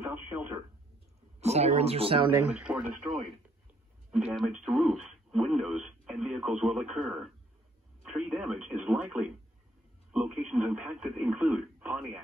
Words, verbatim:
Without shelter. Sirens are sounding. Damaged or destroyed. Damage to roofs, windows, and vehicles will occur. Tree damage is likely. Locations impacted include Pontiac.